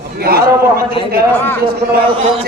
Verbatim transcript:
ఆరోపణ